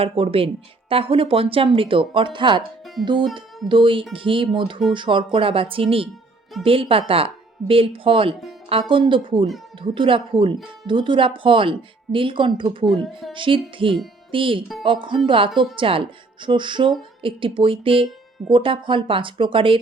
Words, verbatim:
করবেন তা হলো পঞ্চামৃত অর্থাৎ দুধ, দই, ঘি, মধু, শর্করা বা চিনি, বেলপাতা, বেলফল, আকন্দ ফুল, ধুতুরা ফুল, ধুতুরা ফল, নীলকণ্ঠ ফুল, সিদ্ধি, তিল, অখণ্ড আতপ চাল, শস্য একটি পৈতে, গোটা ফল পাঁচ প্রকারের,